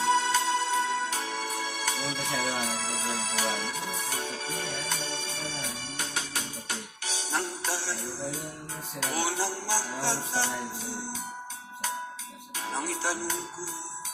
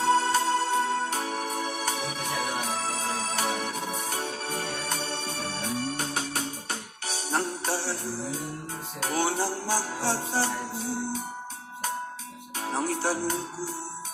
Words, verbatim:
Pumunta siya naman ng pagkakuhan. Nang tayo unang magpagtagpo, nang itanim ko